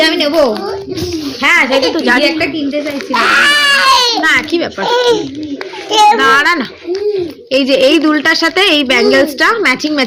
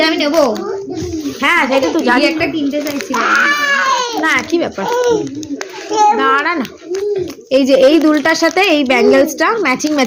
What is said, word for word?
আমি নেবো। হ্যাঁ সেটা তো জানি, একটা কিনতে চাইছিলাম না, কি ব্যাপার দাঁড়া না। এই যে এই দুলটার সাথে এই ব্যাঙ্গেলসটা ম্যাচিং